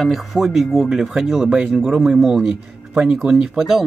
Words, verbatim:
В фобий Гоголя входила боязнь грома и молний. В панику он не впадал,